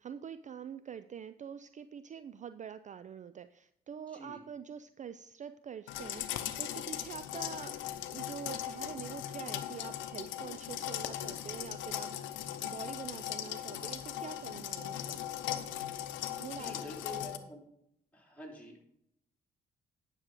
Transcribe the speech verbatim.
हम कोई काम करते हैं तो उसके पीछे एक बहुत बड़ा कारण होता है। तो आप जी। जो स कसरत करते हैं, तो उसके पीछे आपका जो कारण है वो क्या है कि आप हेल्थ कॉन्शियस होना चाहते हैं या फिर आप बॉडी बना करना चाहते हैं या फिर क्या करना है मतलब? थोड़ा जी, आप जैसे बताइए? मैं हाँ जी।